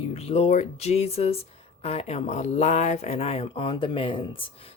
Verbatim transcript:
You, Lord Jesus, I am alive and I am on the mend.